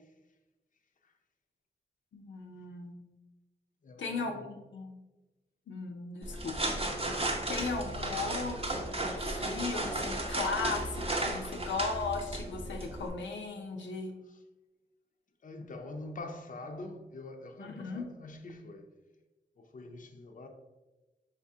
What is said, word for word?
Hum, tem algum. Hum, desculpa. Tem algum outro filme, assim, clássico que você goste, que você recomende? Ah, então, ano passado, eu, ano passado, Uhum. acho que foi, ou foi início do ano